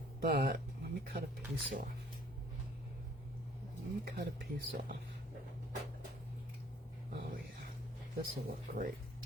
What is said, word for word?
But let me cut a piece off. Let me cut a piece off. Oh yeah, this will look great.